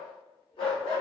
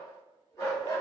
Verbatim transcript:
(no speech)